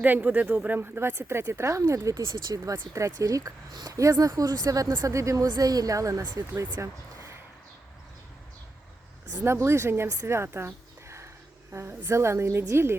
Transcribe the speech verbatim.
День буде добрим. двадцять третє травня дві тисячі двадцять третій рік. Я знаходжуся в етносадибі музеї Лялина Світлиця. З наближенням свята Зеленої неділі